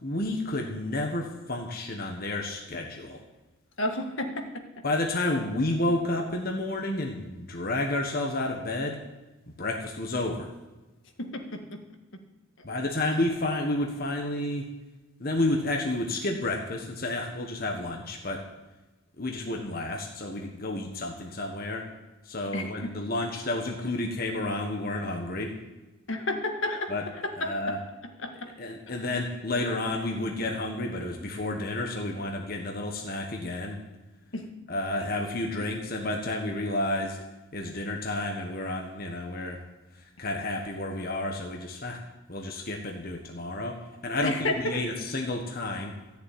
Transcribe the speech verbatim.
we could never function on their schedule. Oh. By the time we woke up in the morning and dragged ourselves out of bed, breakfast was over. By the time we find we would finally, then we would actually we would skip breakfast and say, ah, we'll just have lunch, but we just wouldn't last, so we'd go eat something somewhere. So when the lunch that was included came around, we weren't hungry. But uh, and, and then later on we would get hungry, but it was before dinner, so we'd wind up getting a little snack again, uh, have a few drinks, and by the time we realized it's dinner time and we're on, you know, we're kind of happy where we are, so we just, ah, we'll just skip it and do it tomorrow. And I don't think we ate a single time